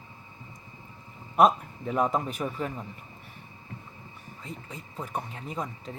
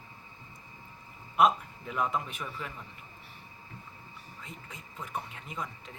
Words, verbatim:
เออเดี๋ยวเราต้องไปช่วยเพื่อนก่อนเฮ้ยเฮ้ยเปิดกล่องยันนี้ก่อนจะ